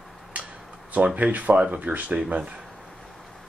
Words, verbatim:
So on page five of your statement,